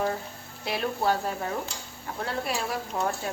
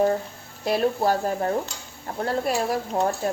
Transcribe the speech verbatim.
তেলো পোৱা যায় বাৰু আপোনালোকে এনেকৈ ঘৰত